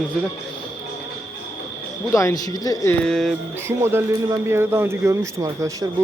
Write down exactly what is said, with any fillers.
Üzere. Bu da aynı şekilde. E, şu modellerini ben bir yere daha önce görmüştüm arkadaşlar. Bu